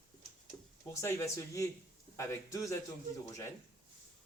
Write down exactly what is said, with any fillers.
Pour ça, il va se lier avec deux atomes d'hydrogène.